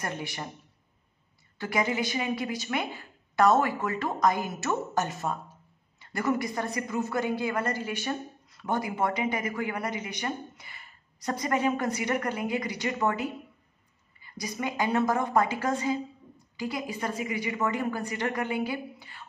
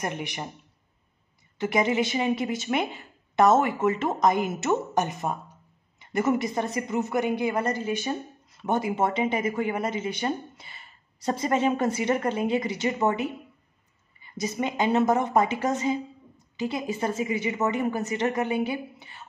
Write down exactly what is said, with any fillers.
Relation. तो क्या relation है इनके बीच में? Tau equal to I into alpha. देखो हम किस तरह से प्रूव करेंगे ये वाला रिलेशन, बहुत इंपॉर्टेंट है। देखो ये वाला रिलेशन, सबसे पहले हम कंसीडर कर लेंगे एक रिजिड बॉडी जिसमें एन नंबर ऑफ पार्टिकल्स हैं, ठीक है। इस तरह से एक रिजिड बॉडी हम कंसीडर कर लेंगे